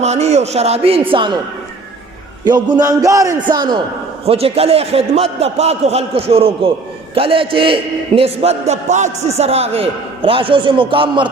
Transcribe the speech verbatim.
مانی یو شرابي انسانو یو ګناهګار انسانو خو چې کله خدمت د پاکو خلکو شروع کو کله چې نسبت د پاک سي سراغه راشو سے مقام